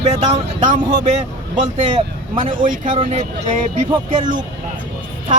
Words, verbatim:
দাম হবে বলতে মানে ওই কারণে বিপক্ষের লোক